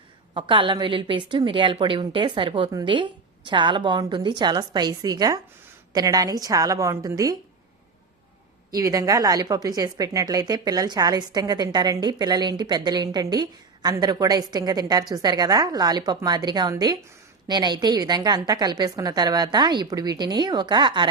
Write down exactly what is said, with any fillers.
ఒక అల్లం వెల్లుల్లి పేస్ట్, మిరియాల పొడి ఉంటే సరిపోతుంది. చాలా బాగుంటుంది, చాలా స్పైసీగా తినడానికి చాలా బాగుంటుంది. ఈ విధంగా లాలీపాప్లు చేసి పెట్టినట్లయితే పిల్లలు చాలా ఇష్టంగా తింటారండి. పిల్లలేంటి పెద్దలేంటండి అందరూ కూడా ఇష్టంగా తింటారు. చూసారు కదా లాలీపాప్ మాదిరిగా ఉంది. నేనైతే ఈ విధంగా అంతా కలిపేసుకున్న తర్వాత ఇప్పుడు వీటిని ఒక అర